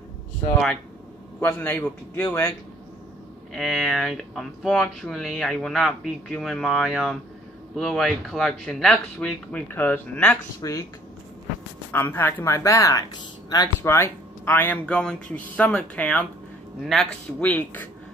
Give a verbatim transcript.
so I wasn't able to do it. And unfortunately, I will not be doing my um, Blu-ray collection next week, because next week, I'm packing my bags. That's right, I am going to summer camp next week.